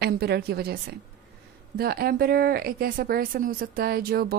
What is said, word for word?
Emperor की वजह से। द एम्परर एक ऐसा पर्सन हो सकता है जो